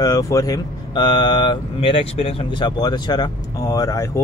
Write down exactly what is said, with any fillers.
For him. मेरा experience उनके साथ बहुत अच्छा रहा और आई होप